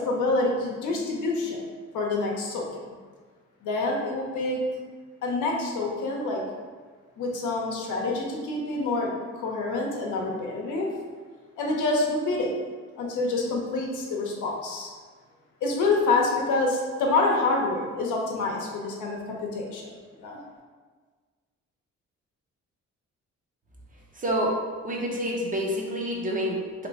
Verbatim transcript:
probability distribution for the next token. Then it will pick a next token, like with some strategy to keep it more coherent and not repetitive, and then just repeat it until it just completes the response. It's really fast because the modern hardware is optimized for this kind of computation. So we could say it's basically doing the